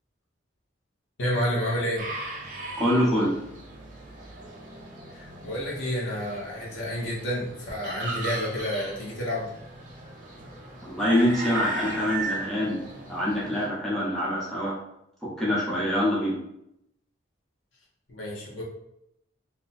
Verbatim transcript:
ايه يا معلم عامل ايه؟ كله فل. بقول لك ايه، انا قاعد زهقان جدا فعندي لعبه كده، تيجي تلعب؟ والله نفسي أنا أنا كمان زهقان، لو عندك لعبة حلوة نلعبها سوا. فكنا شوية، يلا بينا. ماشي بص.